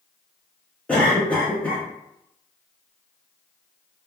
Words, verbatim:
(no speech)